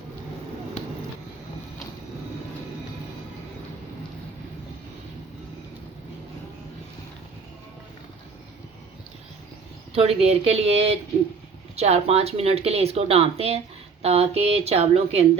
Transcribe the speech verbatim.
थोड़ी देर के लिए चार पाँच मिनट के लिए इसको ढाँपते हैं ताकि चावलों के अंदर